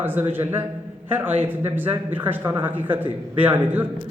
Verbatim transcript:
Azze ve Celle her ayetinde bize birkaç tane hakikati beyan ediyor.